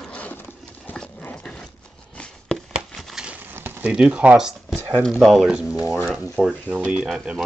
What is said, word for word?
They do cost ten dollars more, unfortunately, at M